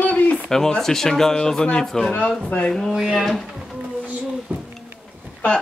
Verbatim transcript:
Emocje sięgają za nicą. Rok zajmuje.